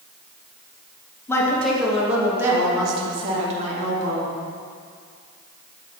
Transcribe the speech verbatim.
My particular little devil must have sat at my elbow.